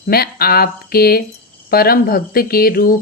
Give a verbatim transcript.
मैं आपके परम भक्त के रूप